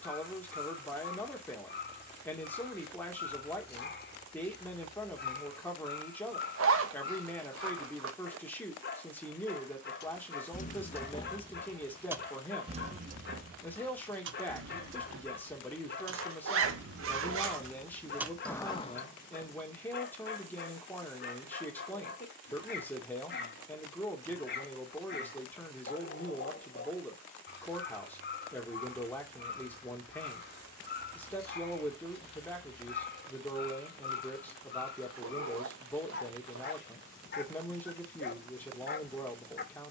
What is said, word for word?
however, was covered by another phalanx. And in so many flashes of lightning, the eight men in front of him were covering each other, every man afraid to be the first to shoot, since he knew that the flash of his own pistol meant instantaneous death for him. As Hale shrank back, he pushed against somebody who thrust him aside. Every now and then she would look behind him, and when Hale turned again inquiringly, she explained. "Certainly," said Hale, and the girl giggled when he laboriously turned his old mule up to the boulder. Courthouse, every window lacking at least one pane. The steps yellow with dirt and tobacco juice, the doorway and the bricks about the upper windows, bullet-bayed and eloquent, with memories of the feud which had long embroiled the whole county.